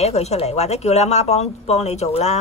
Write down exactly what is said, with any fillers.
佢出嚟，或者叫你阿媽幫幫你做啦。